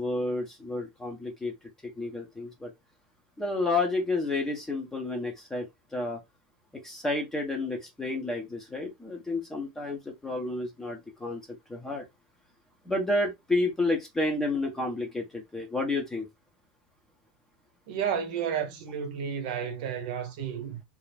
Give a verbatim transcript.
words, word complicated technical things, but the logic is very simple when excite, uh, excited and explained like this, right? I think sometimes the problem is not the concept or heart, but that people explain them in a complicated way. What do you think? Yeah, you are absolutely right, uh, Yasin.